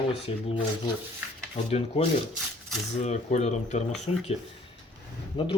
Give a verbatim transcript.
Волосся було в один колір з кольором термосумки. На